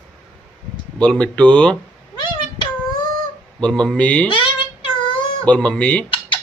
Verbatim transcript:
बोल मिट्टू, बोल मम्मी, बोल मम्मी।